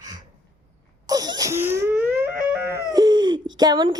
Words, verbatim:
কেমন